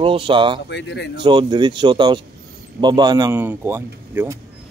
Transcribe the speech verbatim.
Rosa, pwede rin, no? So diretso tapos baba ng kuan, di ba?